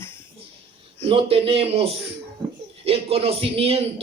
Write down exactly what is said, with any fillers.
no tenemos el conocimiento